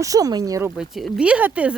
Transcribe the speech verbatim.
Що мені робити? Бігати